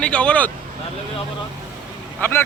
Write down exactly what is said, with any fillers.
অবরোধ আপনার